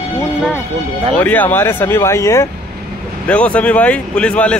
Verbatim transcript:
और ये हमारे समी भाई हैं, देखो समी भाई पुलिस वाले